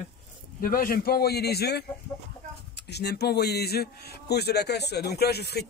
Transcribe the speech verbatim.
De base, j'aime pas envoyer les œufs. Je n'aime pas envoyer les œufs à cause de la casse. Donc là, je ferai